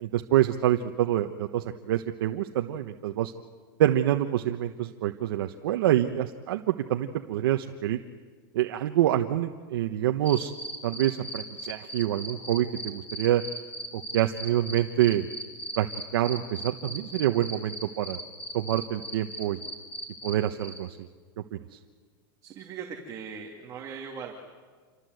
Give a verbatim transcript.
Mientras puedes estar disfrutando de de otras actividades que te gustan, ¿no? Y mientras vas terminando posiblemente esos proyectos de la escuela, y hasta algo que también te podría sugerir, eh, algo algún, eh, digamos, tal vez aprendizaje o algún hobby que te gustaría o que has tenido en mente practicar o empezar, también sería buen momento para tomarte el tiempo y y poder hacer algo así, ¿qué opinas? Sí, fíjate que no había yo val